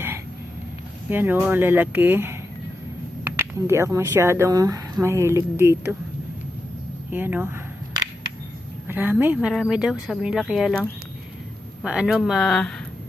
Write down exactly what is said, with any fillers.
Yan o, ang lalaki. Hindi ako masyadong mahilig dito. Yan o. Marami, marami daw. Sabi nila kaya lang maano, ma